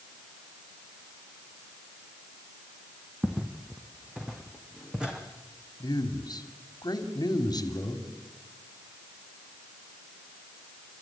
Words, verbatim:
News. Great news, he wrote.